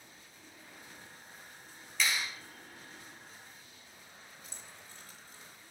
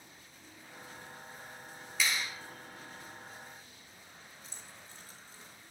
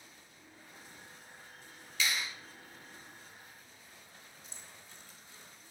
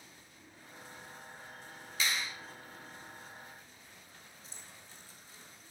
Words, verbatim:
(no speech)